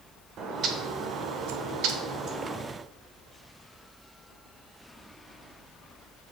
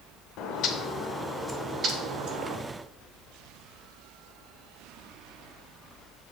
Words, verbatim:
(no speech)